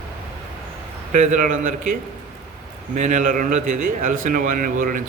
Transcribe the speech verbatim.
Praise lord అందరికీ. మే నెల రెండో తేదీ అలసిన వాణిని ఊరడించు